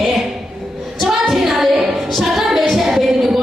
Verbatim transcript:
ကျွန်မထင်တာလေရှာတတ်ပဲချက်အပေး